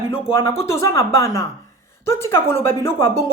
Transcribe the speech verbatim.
biloko wana ko toza na bana totika koloba biloko abongo